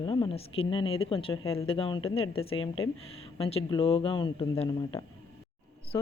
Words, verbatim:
మన స్కిన్ అనేది కొంచెం హెల్త్గా ఉంటుంది, అట్ ద సేమ్ టైం మంచి గ్లోగా ఉంటుంది అనమాట. సో